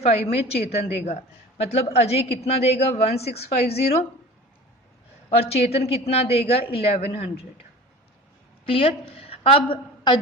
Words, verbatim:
Five में चेतन देगा, मतलब अजय कितना देगा वन सिक्स फाइव ज़ीरो और चेतन कितना देगा इलेवन हंड्रेड। क्लियर। अब